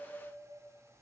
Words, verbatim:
(no speech)